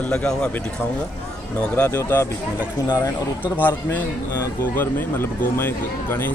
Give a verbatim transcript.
लगा हुआ अभी दिखाऊंगा। नवग्रह देवता लक्ष्मी नारायण। और उत्तर भारत में गोबर में मतलब गोमय गणेश